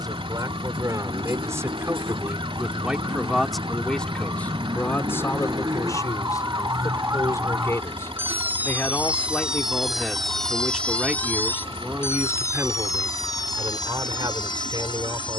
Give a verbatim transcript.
Of black or brown, made to sit comfortably, with white cravats and waistcoats, broad, solid-looking shoes, and foot hose or gaiters. They had all slightly bald heads, from which the right ears, long used to pen holding, had an odd habit of standing off on